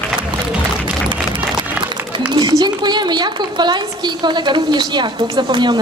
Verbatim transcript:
Dziękujemy. Jakub Walański i kolega również Jakub. Zapomniałam